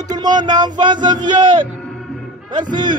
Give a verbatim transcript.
Tout le monde, enfants et vieux. Merci.